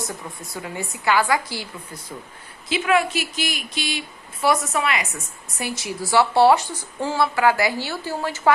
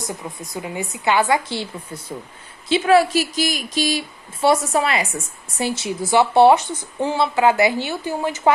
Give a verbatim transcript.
professora, nesse caso aqui, professor. Que, que, que, que forças são essas? Sentidos opostos, uma para dez newtons e uma de